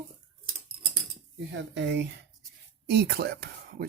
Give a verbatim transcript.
you have a E-clip, which